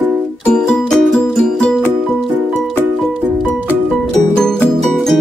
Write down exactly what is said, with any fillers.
(no speech)